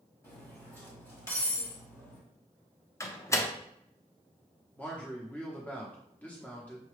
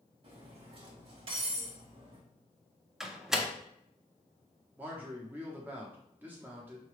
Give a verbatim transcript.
Marjorie wheeled about, dismounted,